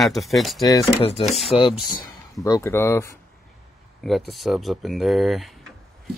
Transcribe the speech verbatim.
I have to fix this because the subs broke it off. I got the subs up in there.